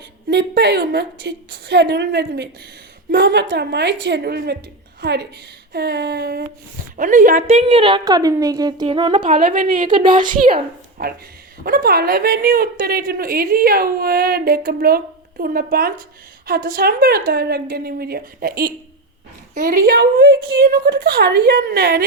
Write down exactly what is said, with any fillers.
nepay में channel में में mama tamai channel में hari ඔන්න යටින් ඉරක් අඩින්න එකේ තියෙනවා ඔන්න පළවෙනි එක දශියන් හරි ඔන්න පළවෙනි උත්තරේ තුන ඉරියව්ව දෙක බ්ලොක් තුන පහ හත සම්බරතාවයක් ගැනීම ඉරියව් ඉරියව්වේ කියනකොට හරියන්නේ නැහැ